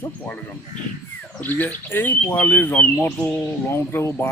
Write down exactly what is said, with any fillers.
পোৱালি জন্মে। গতিকে এই পোৱালিৰ জন্মটো লওঁতেও বা